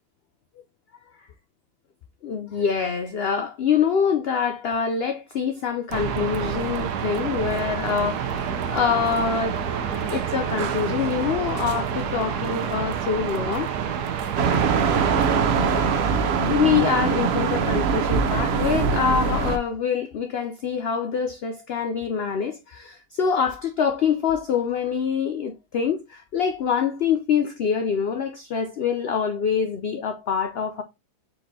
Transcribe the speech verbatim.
Yes, uh, you know that. Uh, let's see some conclusion thing where uh, uh, it's a conclusion. You know, after talking uh, so long, we are into the conclusion part where uh, uh, we'll, we can see how the stress can be managed. So after talking for so many things, like one thing feels clear. You know, like stress will always be a part of